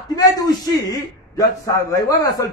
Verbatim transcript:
Diventa uscì, già sai, vai guarda